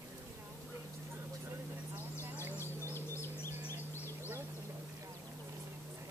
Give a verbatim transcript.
(no speech)